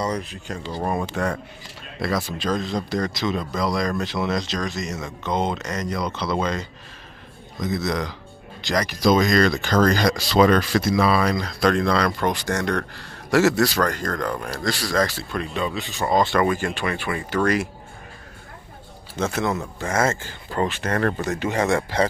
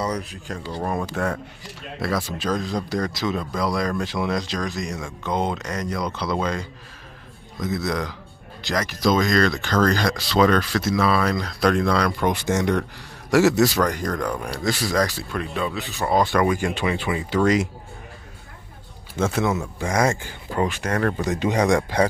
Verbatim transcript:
You can't go wrong with that. They got some jerseys up there too. The Bel Air Mitchell and Ness jersey in the gold and yellow colorway. Look at the jackets over here. The Curry sweater, fifty-nine thirty-nine Pro Standard. Look at this right here though, man. This is actually pretty dope. This is for All-Star Weekend twenty twenty-three. Nothing on the back, Pro Standard, but they do have that patch